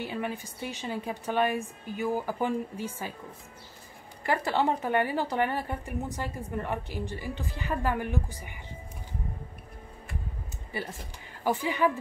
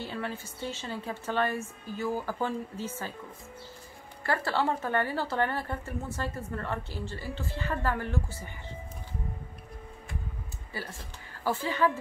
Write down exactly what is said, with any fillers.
and manifestation and capitalize you upon these cycles. كارت القمر طلع لنا وطلع لنا كارت المون سايكلز من الارك انجل. انتوا في حد عمل لكم سحر للاسف، او في حد